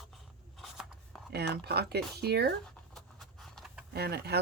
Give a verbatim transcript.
and pocket here, and it has